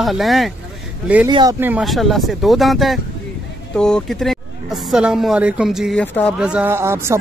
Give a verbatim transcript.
लें ले लिया आपने माशाल्लाह से, दो दांत है तो कितने। अस्सलामु अलैकुम जी, आफ्ताब रज़ा आप सब